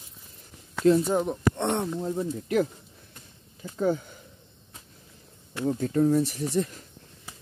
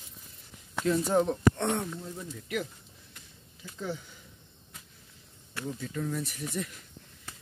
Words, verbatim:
के भन्छ अब मोबाइल पनि भेट्यो ठ्याक्क अब भेट्टाउने मान्छेले चाहिँ